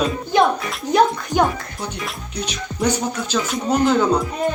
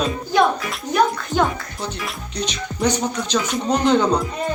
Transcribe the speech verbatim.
Yok, yok, yok. Hadi geç. Mes mi atlayacaksın kumandayla mı? Evet.